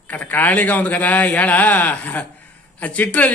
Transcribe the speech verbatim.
కథ ఖాళీగా ఉంది కదా ఇవాళ ఆ చిట్ర